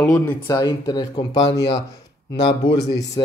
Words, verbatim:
ludnica internet kompanija na burzi i sve.